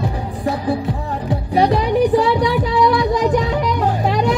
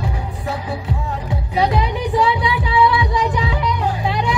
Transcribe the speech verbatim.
सगळ्यांनी जोरदार टाळ्या वाजवायच्या आहे.